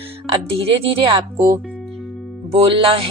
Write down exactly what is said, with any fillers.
अब धीरे धीरे आपको बोलना